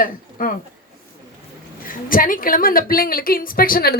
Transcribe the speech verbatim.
சனிக்கிழமை அந்த பிள்ளைங்களுக்கு இன்ஸ்பெக்ஷன் நடந்து